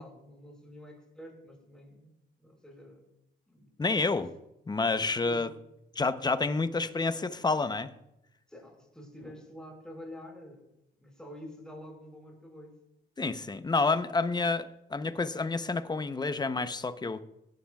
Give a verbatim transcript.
Não, não sou nenhum expert, mas também, ou seja, Nem eu, mas eh, sim, já, já tenho muita experiência de fala, não é? sei lá, se tu estiveste lá a trabalhar, eh, só isso dá logo um bom arcabouço. Sim, sim. Não, a, a minha, a minha coisa, a minha cena com o inglês é mais só que eu